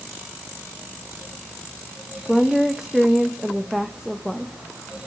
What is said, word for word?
Splendor experience of the facts of life.